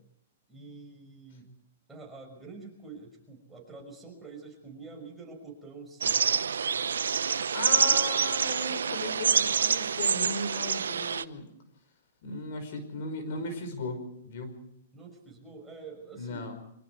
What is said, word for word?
E a, a grande coisa, tipo, a tradução pra isso é tipo, minha amiga no cotão. Assim. Ah, não achei, não me, não me fisgou, viu? Não te fisgou? É, assim, não.